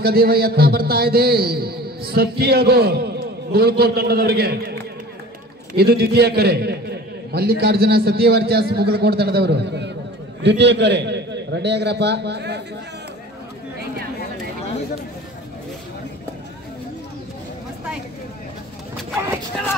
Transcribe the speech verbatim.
ಕದಿವ ಯತ್ನ ಬರ್ತಾ ಇದೆ ಸತ್ಯ ಹಾಗೂ ಮೂಲ್ಕೋಟ್ ತಂಡದವರಿಗೆ ಇದು ದ್ವಿತೀಯ ಕರೆ. ಮಲ್ಲಿಕಾರ್ಜುನ ಸತ್ಯ ವರ್ಚಸ್ ಮುಗಲಕೋಟ್ ತಂಡದವರು ದ್ವಿತೀಯ ಕರೆ. ರೆಡಿ ಆಗ್ರಪ್ಪ.